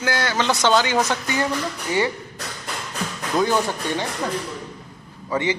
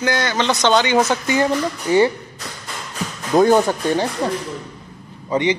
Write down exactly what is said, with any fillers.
कितने मतलब सवारी हो सकती है? मतलब एक दो ही हो सकते हैं ना इसमें। और ये